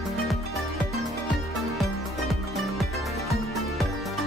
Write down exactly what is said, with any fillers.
(no speech)